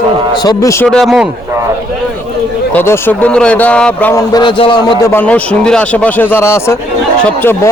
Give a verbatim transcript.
চব্বিশশো টাকা মন। তো দর্শক বন্ধুরা, এটা ব্রাহ্মণবাড়িয়া জেলার মধ্যে বা নরসিংদীর আশেপাশে যারা আছে সবচেয়ে